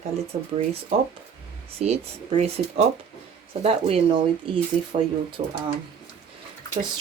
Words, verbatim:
a little brace up. See it? Brace it up. So that way now it's easy for you to um just